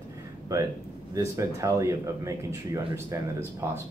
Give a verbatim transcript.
But this mentality of, of making sure you understand that it's possible